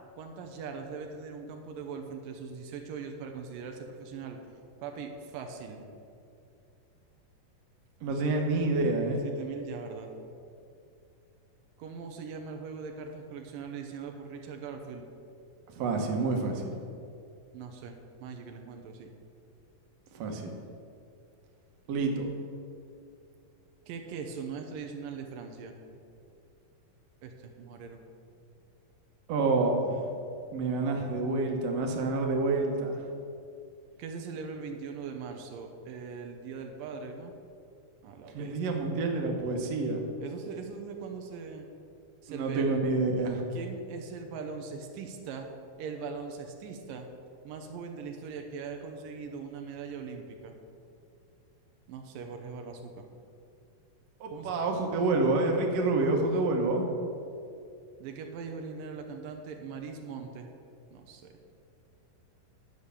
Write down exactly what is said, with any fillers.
¿Cuántas yardas debe tener un campo de golf entre sus dieciocho hoyos para considerarse profesional? Papi, fácil. No tenía ni idea, ¿eh? siete mil yardas. ¿Cómo se llama el juego de cartas coleccionables diseñado por Richard Garfield? Fácil, muy fácil. No sé, Magic el encuentro, sí. Fácil. Lito. ¿Qué queso no es tradicional de Francia? Este, morero. Oh, me ganas de vuelta, me vas a ganar de vuelta. ¿Qué se celebra el veintiuno de marzo? El Día del Padre, ¿no? Ah, la el Día Mundial de la Poesía. ¿Eso, eso es de cuando se...? se no tengo ni idea. ¿Quién es el baloncestista, el baloncestista más joven de la historia que ha conseguido una medalla olímpica? No sé, Jorge Barbazuca. Opa, ojo que vuelvo, eh, Ricky Rubio, ojo que vuelvo. ¿De qué país originaria la cantante Maris Monte? No sé.